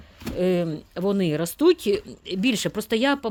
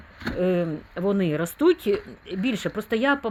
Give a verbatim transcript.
вони ростуть більше. Просто я